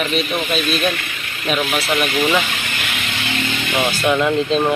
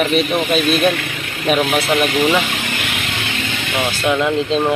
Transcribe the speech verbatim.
Dito kaibigan, meron ba sa Laguna? So, sana nandito yung mga